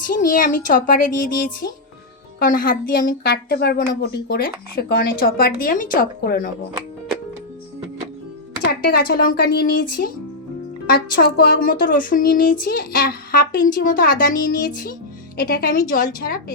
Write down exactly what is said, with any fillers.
নিয়ে আমি চপারে দিয়ে দিয়েছি, কারণ হাত দিয়ে আমি কাটতে পারবো না বটি করে, সে কারণে চপার দিয়ে আমি চপ করে নেব। চারটে কাঁচা লঙ্কা নিয়ে নিয়েছি, পাঁচ ছ কোয়া মতো রসুন নিয়ে নিয়েছি, হাফ ইঞ্চি মতো আদা নিয়ে নিয়েছি। এটাকে আমি জল ছাড়া